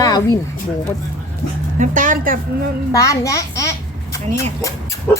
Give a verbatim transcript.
ตาวินโอ้โหน้ำตาลกับน้ำตาลนะแอะอันนี้